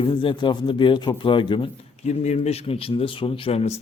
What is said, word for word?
Evinizin etrafında bir yere toprağa gömün. yirmi yirmi beş gün içinde sonuç vermesi